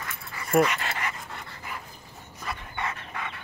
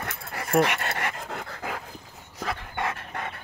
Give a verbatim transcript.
Sit.